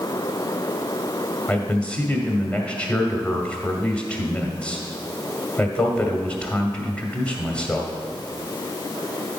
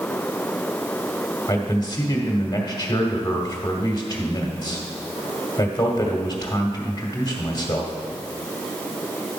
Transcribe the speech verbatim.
I'd been seated in the next chair to hers for at least two minutes. I felt that it was time to introduce myself.